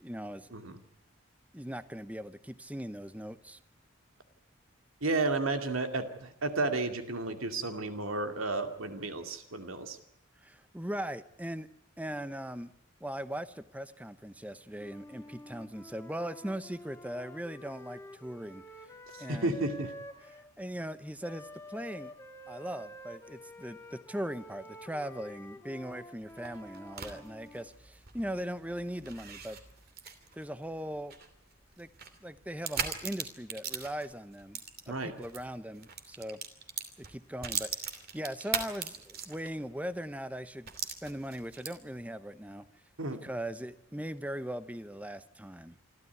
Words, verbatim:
you know, is, mm-hmm. he's not going to be able to keep singing those notes. Yeah, and I imagine at at that age you can only do so many more uh, windmills, windmills. Right, and and um, well, I watched a press conference yesterday, and, and Pete Townshend said, "Well, it's no secret that I really don't like touring," and, and you know, he said it's the playing I love, but it's the the touring part, the traveling, being away from your family, and all that. And I guess, you know, they don't really need the money, but there's a whole, like, like they have a whole industry that relies on them, of right. people around them, so they keep going. But yeah, so I was weighing whether or not I should spend the money, which I don't really have right now, because it may very well be the last time.